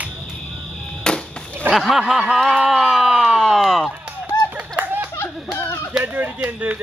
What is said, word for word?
Yeah, do it again, dude.